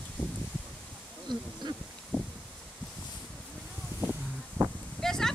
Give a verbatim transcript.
Besok